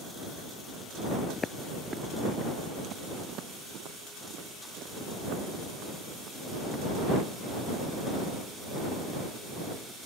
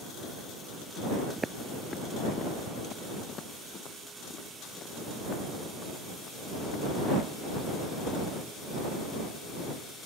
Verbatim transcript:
(no speech)